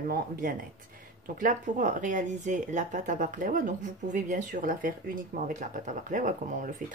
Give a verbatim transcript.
bien-être. Donc là, pour réaliser la pâte à baklava, donc vous pouvez bien sûr la faire uniquement avec la pâte à baklava, comme on le fait